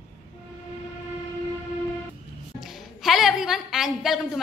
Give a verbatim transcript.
Hello everyone and welcome to my